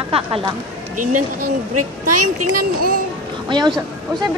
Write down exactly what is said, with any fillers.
Aka ka lang. Tingnan ka ng break time. Tingnan mo. O, o, o,